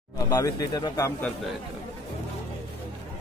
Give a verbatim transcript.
बावीस लीटर में काम करते हैं।